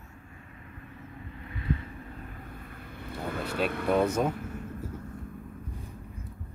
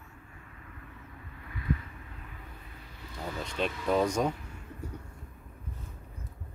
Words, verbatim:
Da Steckbörse.